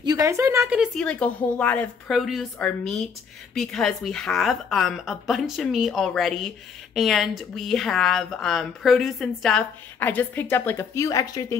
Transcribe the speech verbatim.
You guys are not going to see like a whole lot of produce or meat because we have um, a bunch of meat already, and we have um, produce and stuff. I just picked up like a few extra things